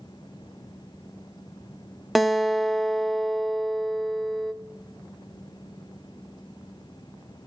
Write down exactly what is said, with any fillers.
(no speech)